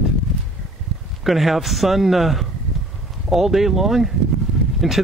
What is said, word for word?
Gonna have sun uh, all day long into